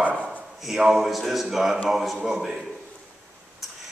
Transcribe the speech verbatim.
He always is God and always will be.